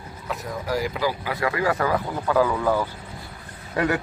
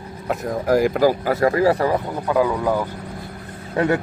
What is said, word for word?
hacia, eh, perdón, hacia arriba, hacia abajo, no para los lados. El de